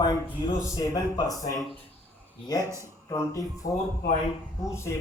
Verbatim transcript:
zero point zero seven percent, H twenty-four point two seven